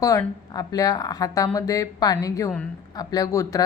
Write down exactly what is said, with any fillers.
पण आपल्या हातामध्ये पाणी घेऊन आपल्या गोत्रा